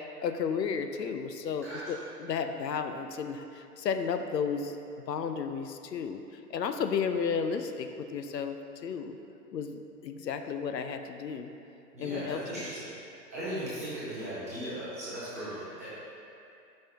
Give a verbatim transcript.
a career too, so th that balance and setting up those boundaries too, and also being realistic with yourself too, was exactly what I had to do in the healthcare.